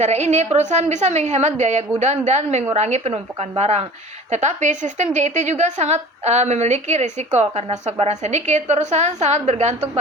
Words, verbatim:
Cara ini, perusahaan bisa menghemat biaya gudang dan mengurangi penumpukan barang. Tetapi, sistem J I T juga sangat uh, memiliki risiko. Karena stok barang sedikit, perusahaan sangat bergantung pada